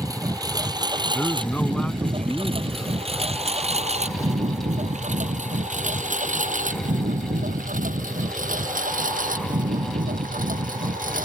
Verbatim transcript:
There's no lack of fuel.